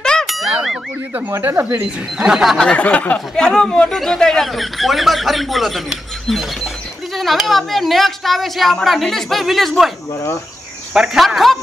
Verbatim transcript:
ચાર પકોડીઓ તો મોઢે ન ભેડી છે પેલો મોઢું જોતાઈ જાતું કોની વાત ફરીને બોલો તમે હવે આપણે નેક્સ્ટ આવે છે આપણા નિલેશભાઈ વિલેશ બોય પરખા